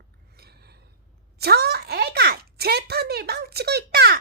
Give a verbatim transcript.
저 애가 제 폰을 멈추고 있다.